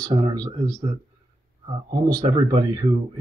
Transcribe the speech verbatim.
centers is that uh, almost everybody who